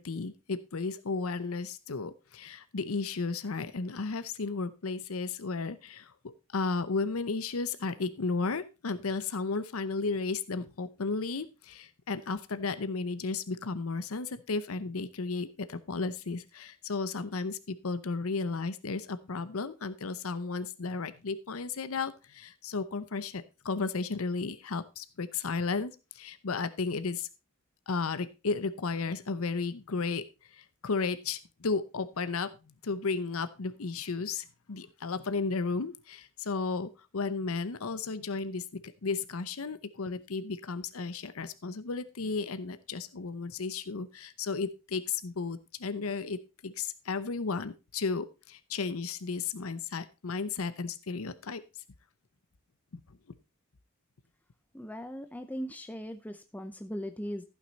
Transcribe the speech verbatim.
it brings awareness to the issues, right? And I have seen workplaces where uh, women issues are ignored until someone finally raised them openly. And after that, the managers become more sensitive and they create better policies. So sometimes people don't realize there's a problem until someone directly points it out. So conversation, conversation really helps break silence. But I think it is uh, re- it requires a very great courage to open up, to bring up the issues, the elephant in the room. So when men also join this dic- discussion, equality becomes a shared responsibility and not just a woman's issue. So it takes both gender, it takes everyone to change this mindset, mindset and stereotypes. Well, I think shared responsibility is